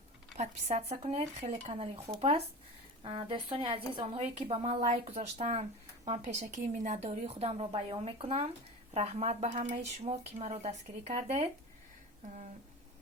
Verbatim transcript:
подписаться кунед, хеле канали хуб аст. дӯстони азиз, онҳое ки ба ман лайк гузоштанд, ман пешакии миннатдории худамро баён мекунам. раҳмат ба ҳамаи шумо ки маро дастгирӣ кардед.